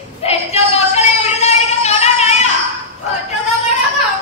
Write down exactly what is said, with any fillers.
എന്റെ മക്കളെ ഒരു നാഴിക കാണാനായ